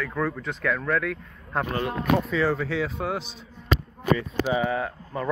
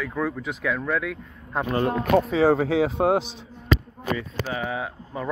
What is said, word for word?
The group were just getting ready, having a little coffee over here first with uh, my